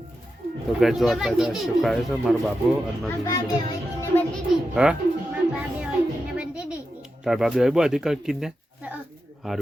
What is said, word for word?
તો ગાય જો અત્યારે શું ખાય છે મારો બાપો અને મારી દીદી. હા તાર ભાભી આવી બધી કીને